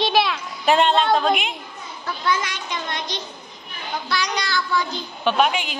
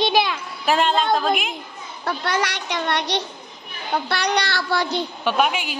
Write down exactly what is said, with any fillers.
Kenal lah tak pergi? Papa lah tak pergi. Papa nak pergi. Papa kayak